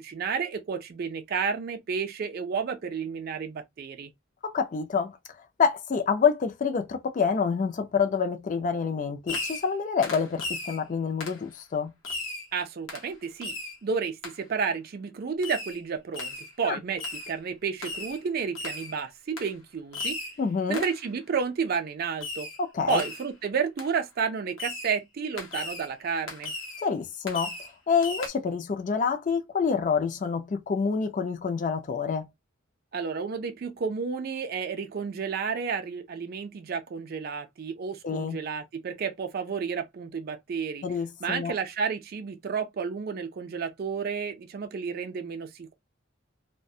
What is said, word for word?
cucinare e cuoci bene carne, pesce e uova per eliminare i batteri. Ho capito. Beh, sì, a volte il frigo è troppo pieno e non so però dove mettere i vari alimenti. Ci sono delle regole per sistemarli nel modo giusto? Assolutamente sì, dovresti separare i cibi crudi da quelli già pronti, poi Ah, metti carne e pesce crudi nei ripiani bassi, ben chiusi, mhm, mentre i cibi pronti vanno in alto. ok, Poi frutta e verdura stanno nei cassetti lontano dalla carne. chiarissimo. E invece per i surgelati, quali errori sono più comuni con il congelatore? Allora, uno dei più comuni è ricongelare ari alimenti già congelati o Sì, scongelati, perché può favorire appunto i batteri, ma anche verissimo. lasciare i cibi troppo a lungo nel congelatore, diciamo che li rende meno sicuri.